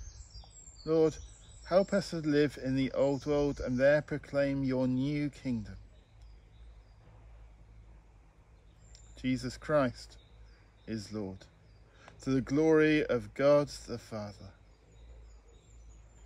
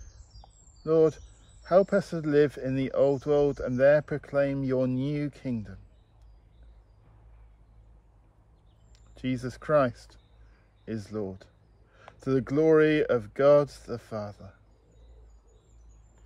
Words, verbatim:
Lord, help us to live in the old world and there proclaim your new kingdom. Jesus Christ is Lord, to the glory of God the Father.